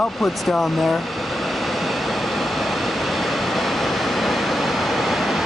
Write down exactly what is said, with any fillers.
Outputs down there.